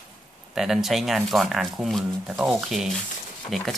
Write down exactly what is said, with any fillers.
แต่ดันใช้งานก่อนอ่านคู่มือแต่ก็โอเคเด็กก็